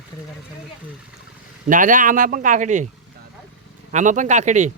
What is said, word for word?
दादा आम्हा पण काकडी आम्हा पण काकडी